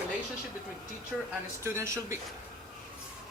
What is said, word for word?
relationship between teacher and student should be.